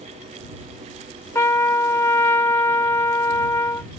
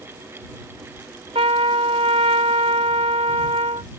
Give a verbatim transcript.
(no speech)